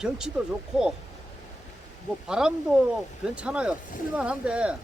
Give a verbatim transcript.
경치도 좋고 뭐 바람도 괜찮아요. 쓸만한데